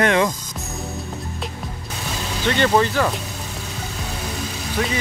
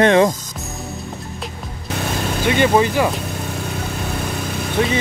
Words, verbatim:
해요. 저기 보이죠? 저기